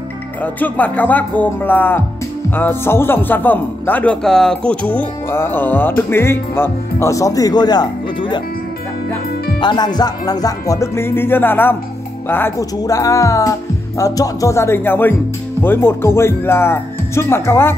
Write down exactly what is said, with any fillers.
À, trước mặt các bác gồm là à, sáu dòng sản phẩm đã được à, cô chú à, ở Đức Lý và ở xóm gì cô nhỉ? Cô chú nhỉ? À, nàng dặng, nàng dặng của Đức Lý, Lý Nhân Hà Nam. Và hai cô chú đã à, chọn cho gia đình nhà mình với một cấu hình là trước mặt các bác